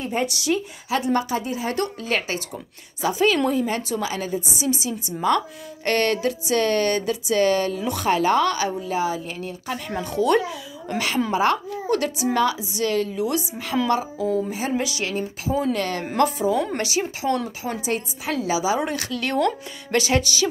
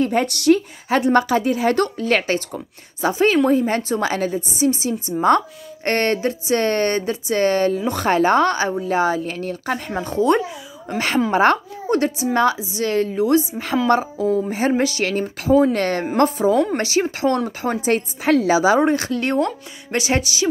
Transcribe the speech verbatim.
بهذا الشيء هاد المقادير هادو اللي عطيتكم صافي. المهم هانتوما انا درت السمسم تما، درت درت النخاله ولا يعني القمح منخول محمره، ودرت تما اللوز محمر ومهرمش يعني مطحون مفروم، ماشي مطحون مطحون تيتطحن، لا ضروري نخليهم باش هاد الشيء